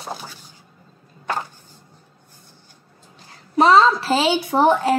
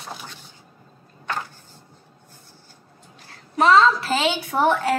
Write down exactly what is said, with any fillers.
Mom paid for everything.